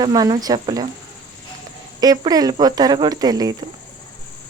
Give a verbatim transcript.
మనం చెప్పలేం, ఎప్పుడు వెళ్ళిపోతారో కూడా తెలియదు.